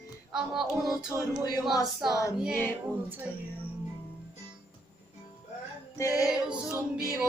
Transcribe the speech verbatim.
Ama unutur muyum asla, niye unutayım? De uzun bir